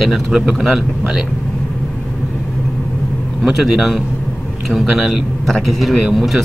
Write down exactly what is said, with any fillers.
tener tu propio canal, ¿vale? Muchos dirán que un canal, ¿para qué sirve? O muchos